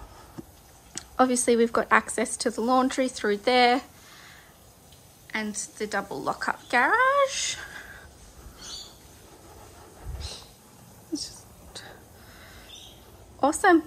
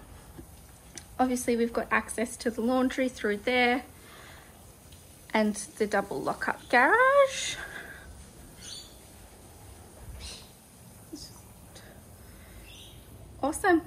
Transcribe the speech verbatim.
Obviously we've got access to the laundry through there and the double lock-up garage. It's just awesome.